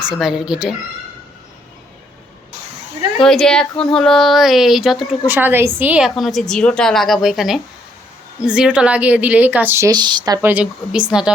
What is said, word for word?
সে বাইরের গেটে। তো এই যে এখন হলো এই যতটুকু সাজাইছি এখন হচ্ছে জিরোটা লাগাবো, এখানে জিরোটা লাগিয়ে দিলেই কাজ শেষ। তারপরে যে বিছনাটা